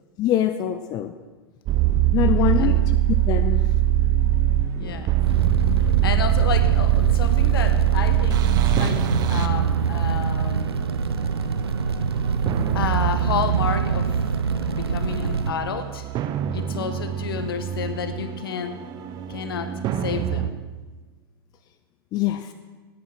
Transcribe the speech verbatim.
Yes, also. Not one to put them. Yeah. And also, like, uh, something that I think is like um, um, a hallmark of becoming an adult, it's also to understand that you can cannot save them. Yes.